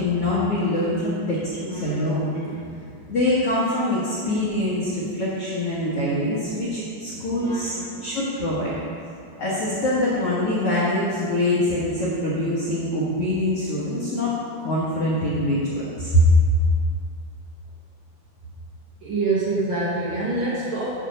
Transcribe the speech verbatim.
need not be learned from textbooks alone. They come from experience, reflection and guidance which schools should provide. A system that only values grades ends up producing obedient students, not confident individuals. Yes, exactly. And let's talk